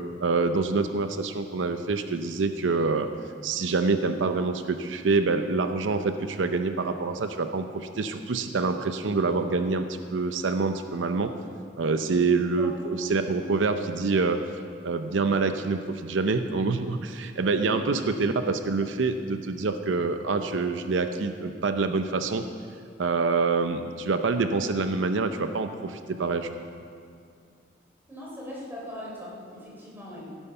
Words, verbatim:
Euh, dans une autre conversation qu'on avait fait, je te disais que euh, si jamais tu n'aimes pas vraiment ce que tu fais, ben, l'argent en fait, que tu vas gagner par rapport à ça, tu ne vas pas en profiter, surtout si tu as l'impression de l'avoir gagné un petit peu salement, un petit peu malement. Euh, c'est le célèbre proverbe qui dit euh, euh, « bien mal acquis ne profite jamais ». En gros, eh ben, y a un peu ce côté-là, parce que le fait de te dire que ah, je, je l'ai acquis pas de la bonne façon, euh, tu ne vas pas le dépenser de la même manière et tu ne vas pas en profiter pareil, je crois.